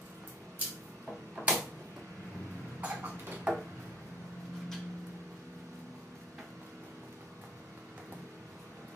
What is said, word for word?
(no speech)